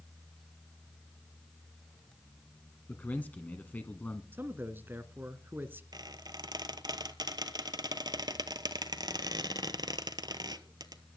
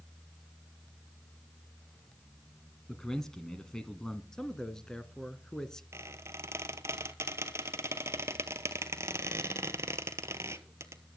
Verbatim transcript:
But Kerensky made a fatal blunder. Some of those, therefore, who had seen